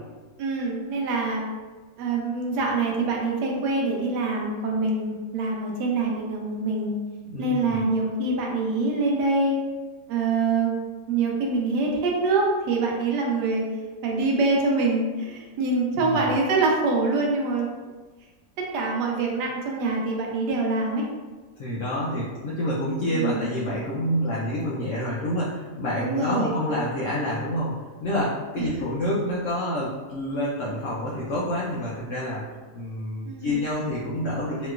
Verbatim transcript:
Ừm, nên là, ờ, dạo này thì bạn ấy về quê để đi làm, còn mình làm ở trên này mình ở một mình, nên là Ừm. nhiều khi bạn ấy lên đây, ờ, nhiều khi mình hết hết nước thì bạn ấy là người phải đi bê cho mình. Nhìn trông bạn Ừm. ấy rất là khổ luôn nhưng mà tất cả mọi việc nặng trong nhà thì bạn ấy đều làm ấy. Thì đó, thì nói chung là cũng chia mà, Ừm. tại vì bạn cũng làm những cái phần nhẹ rồi, đúng là Đúng bạn đó mà rồi. không làm thì ai làm, đúng hông? Nếu mà cái dịch vụ nước nó có lên tận phòng á thì tốt quá, nhưng mà thực ra là, ừm, chia Ừm. nhau thì cũng đỡ được cho